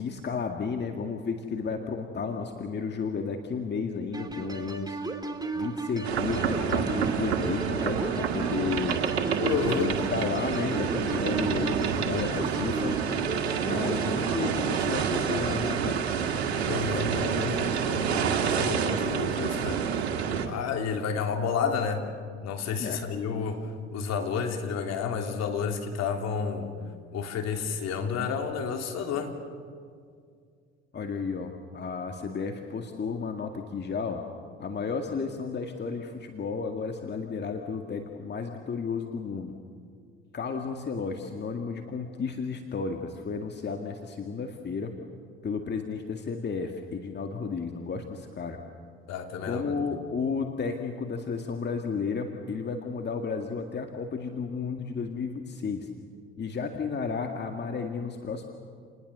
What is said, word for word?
escalar bem, né? Vamos ver o que, que ele vai aprontar. O nosso primeiro jogo é daqui a um mês ainda, tem uns vinte e seis dias para escalar, né? Ah, e ele vai ganhar uma bolada, né? Não sei se é. saiu os valores que ele vai ganhar, mas os valores que estavam oferecendo era um negócio assustador. Olha aí, ó, a C B F postou uma nota aqui já, ó, a maior seleção da história de futebol agora será liderada pelo técnico mais vitorioso do mundo. Carlos Ancelotti, sinônimo de conquistas históricas, foi anunciado nesta segunda-feira pelo presidente da C B F, Edinaldo Rodrigues. Não gosto desse cara. Ah, também Como não. o técnico da seleção brasileira, ele vai comandar o Brasil até a Copa do Mundo de dois mil e vinte e seis e já treinará a amarelinha nos próximos